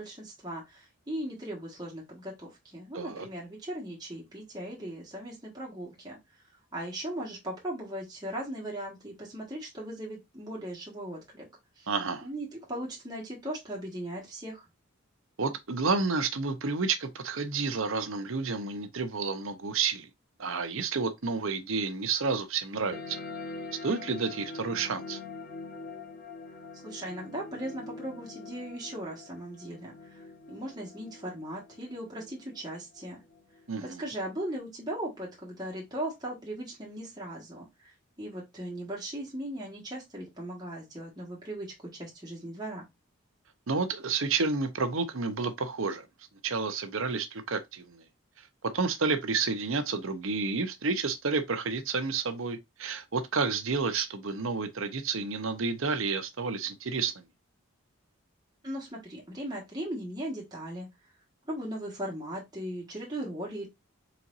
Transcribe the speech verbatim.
большинства и не требует сложной подготовки. Ну, Мгм. например, вечерние чаепития или совместные прогулки. А еще можешь попробовать разные варианты и посмотреть, что вызовет более живой отклик. Ага. И так получится найти то, что объединяет всех. Вот главное, чтобы привычка подходила разным людям и не требовала много усилий. А если вот новая идея не сразу всем нравится, стоит ли дать ей второй шанс? Слушай, а иногда полезно попробовать идею еще раз в самом деле. И можно изменить формат или упростить участие. Мгм. Подскажи, а был ли у тебя опыт, когда ритуал стал привычным не сразу? И вот э, небольшие изменения, они часто ведь помогают сделать новую привычку частью жизни двора. Но вот с вечерними прогулками было похоже. Сначала собирались только активные. Потом стали присоединяться другие, и встречи стали проходить сами собой. Вот как сделать, чтобы новые традиции не надоедали и оставались интересными? Ну смотри, время от времени меняй детали, пробуй новые форматы, чередуй роли